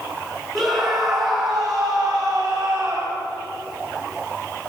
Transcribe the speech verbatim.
(no speech)